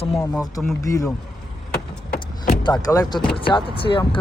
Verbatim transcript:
самому автомобілю. Так, електродверцята, це я вам